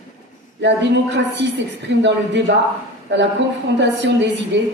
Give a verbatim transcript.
La démocratie s'exprime dans le débat, dans la confrontation des idées.